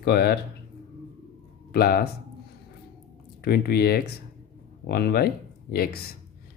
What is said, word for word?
square plus twenty x one by x